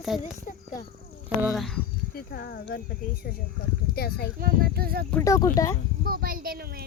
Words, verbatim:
दिसतात का? हे बघा तिथं गणपती विसर्जन करतो त्या साईड. मामा तुझा कुठं कुठं मोबाईल दे ना.